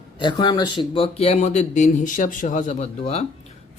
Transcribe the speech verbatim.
এখন আমরা শিখব কিয়ামতের দিন হিসাব সহজ আবার দোয়া।